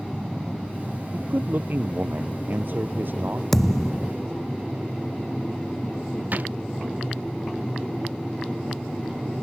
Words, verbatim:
A good-looking woman answered his knock.